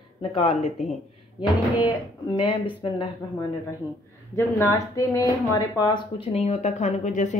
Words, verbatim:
निकाल लेते हैं। यानी कि मैं बिस्मिल्लाहिर्रहमानिर्रहीम, जब नाश्ते में हमारे पास कुछ नहीं होता खाने को, जैसे